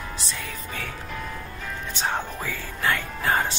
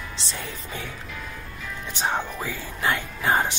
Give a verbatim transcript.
Save me. It's Halloween night, not a